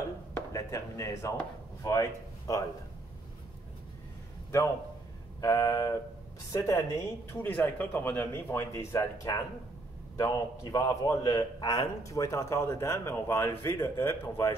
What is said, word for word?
la terminaison va être ol. Donc, euh, cette année, tous les alcools qu'on va nommer vont être des alcanes. Donc, il va y avoir le an qui va être encore dedans, mais on va enlever le e et on va